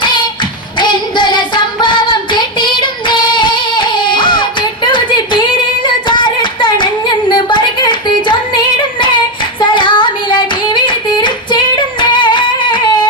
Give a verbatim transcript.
എന്തൊരു സംഭവം കേട്ടിടുന്നേ കിട്ടൂജി പീരിലു ചാരത്തണഞ്ഞെന്ന് ബർക്കത്ത് ചൊന്നിടുന്നേ സലാമില ബീവി തിരിച്ചിടുന്നേ